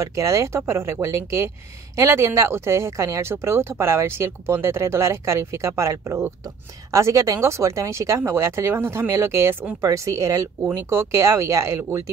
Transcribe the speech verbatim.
cualquiera de estos, pero recuerden que en la tienda ustedes escanear sus productos para ver si el cupón de tres dólares califica para el producto. Así que tengo suerte, mis chicas, me voy a estar llevando también lo que es un Percy, era el único que había, el último